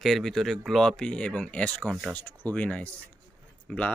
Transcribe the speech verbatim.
এর ভিতরে গ্লোপি এবং অ্যাশ কন্ট্রাস্ট খুবই নাইস ব্ল্যাক